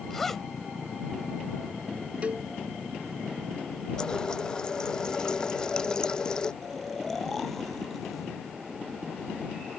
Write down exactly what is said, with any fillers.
(no speech)